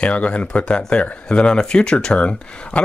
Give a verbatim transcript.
and I'll go ahead and put that there. And then on a future turn, I don't